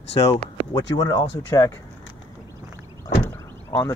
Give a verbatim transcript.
So what you want to also check on the